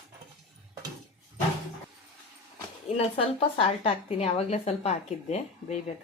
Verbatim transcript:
ಇನ್ನೊಂದು ಸ್ವಲ್ಪ ಸಾಲ್ಟ್ ಹಾಕ್ತೀನಿ, ಆವಾಗಲೇ ಸ್ವಲ್ಪ ಹಾಕಿದ್ದೆ ಬೇಯಬೇಕು.